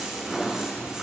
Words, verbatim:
(no speech)